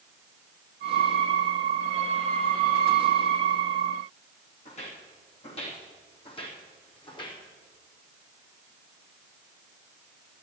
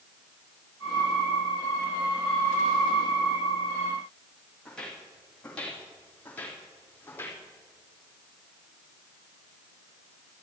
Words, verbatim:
(no speech)